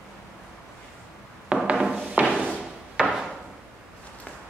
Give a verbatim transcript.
(no speech)